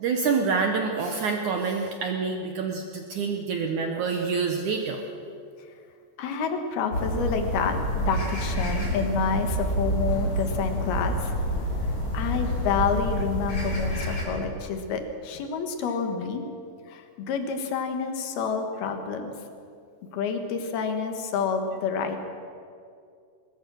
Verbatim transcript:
Then some random offhand comment I make becomes the thing they remember years later. I had a professor like that, doctor Chen, in my sophomore design class. I barely remember most of her lectures, but she once told me good designers solve problems, great designers solve the right